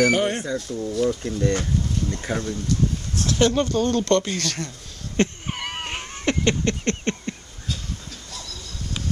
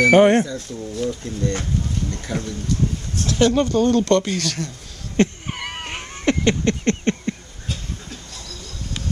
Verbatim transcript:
Then oh, yeah. Start to work in the, in the carving. I love the little puppies.